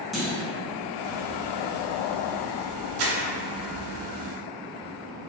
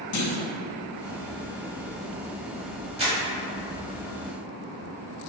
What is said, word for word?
(no speech)